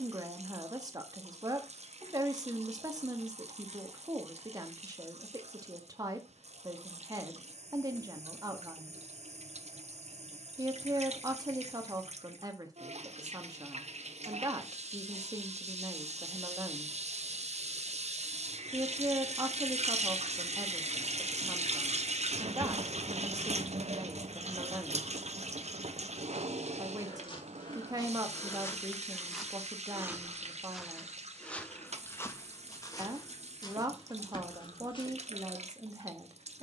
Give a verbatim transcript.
Graham, however, stuck to his work, and very soon the specimens that he brought forward began to show a fixity of type, both in head and in general outline. He appeared utterly cut off from everything but the sunshine, and that even seemed to be made for him alone. He appeared utterly cut off from everything but the sunshine, and that even seemed to be made for him alone. I waited. He came up without a greeting and squatted down into the firelight. There, rough and hard on body, legs and head,